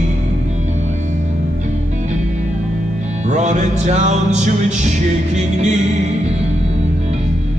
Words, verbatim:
brought it down to its shaking knee.